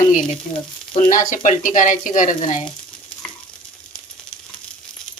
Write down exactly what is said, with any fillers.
गेले ते बघ. पुन्हा असे पलटी करायची गरज नाही.